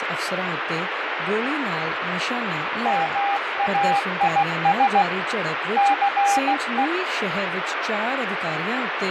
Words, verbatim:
ਅਫਸਰਾਂ ਉੱਤੇ ਗੋਲੀ ਨਾਲ ਨਿਸ਼ਾਨਾ ਲਾਇਆ। ਪ੍ਰਦਰਸ਼ਨਕਾਰੀਆਂ ਨਾਲ ਜਾਰੀ ਝੜਪ ਵਿੱਚ ਸੇਂਟ ਲੂਈ ਸ਼ਹਿਰ ਵਿੱਚ ਚਾਰ ਅਧਿਕਾਰੀਆਂ ਉੱਤੇ